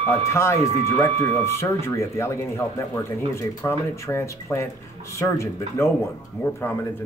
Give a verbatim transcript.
Uh, Ty is the director of surgery at the Allegheny Health Network, and he is a prominent transplant surgeon, but no one more prominent than